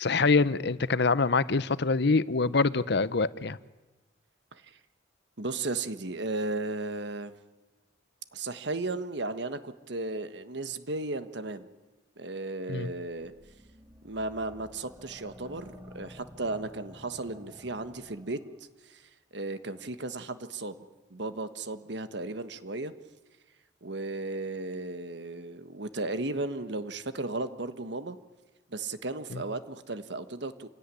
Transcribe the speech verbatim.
صحيا انت كانت عامله معاك ايه الفتره دي، وبرضه كاجواء يعني؟ بص يا سيدي، آه، صحيا يعني انا كنت آه، نسبيا تمام. مم. آه، ما ما ما اتصبتش يعتبر. آه، حتى انا كان حصل ان في عندي في البيت آه، كان في كذا حد اتصاب. بابا اتصاب بيها تقريبا شوية و... وتقريبا لو مش فاكر غلط برضو ماما. بس كانوا في مم. اوقات مختلفة، او تقدر ت-